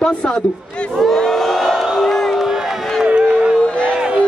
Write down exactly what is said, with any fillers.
passado.